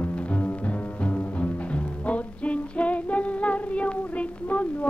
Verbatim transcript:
Oggi c'è nell'aria un ritmo nuovo.